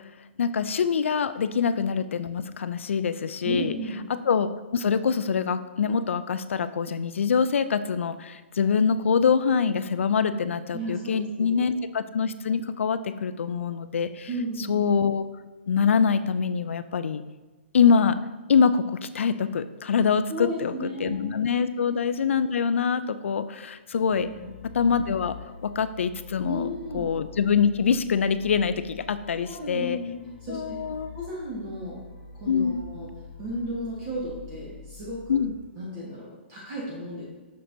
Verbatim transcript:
なんか趣味ができなくなるっていうのまず悲しいですうし、あん。と、それこそそれがね、もっと悪化したらこうじゃ日常生活の自分の行動範囲が狭まるってなっちゃうといや、余そうですよ計にね、生ね。活の質に関わってくると思うので、うん。そうならないためにはやっぱり、今今ここ鍛えとく、体を作っておそうですくっていうのがね。ね、そう大事なんだよなとこう、すごい頭では分かっていつつうも、こうーん。自分に厳しくなりきれない時があったりしそうですて、ね。そして、そう。登山のこうん。の運動の強度ってすごく、うん。何て言うんだろう、高いと思うんで